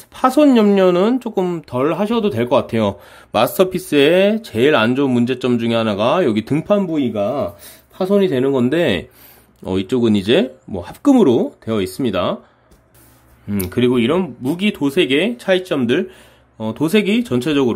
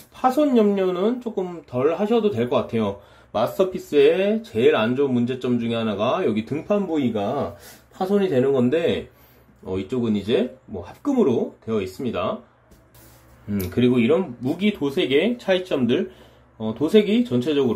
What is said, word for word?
파손 염려는 조금 덜 하셔도 될 것 같아요. 마스터피스의 제일 안 좋은 문제점 중에 하나가 여기 등판 부위가 파손이 되는 건데, 어, 이쪽은 이제 뭐 합금으로 되어 있습니다. 음, 그리고 이런 무기 도색의 차이점들, 어, 도색이 전체적으로